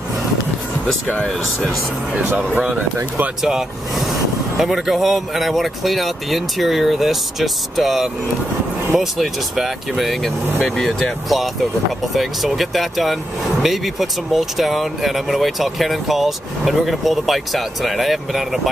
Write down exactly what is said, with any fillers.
This guy is, is, is on a run, I think. But uh, I'm gonna go home and I wanna clean out the interior of this, just um, mostly just vacuuming and maybe a damp cloth over a couple things. So we'll get that done, maybe put some mulch down, and I'm gonna wait till Kenan calls, and we're gonna pull the bikes out tonight. I haven't been out on a bike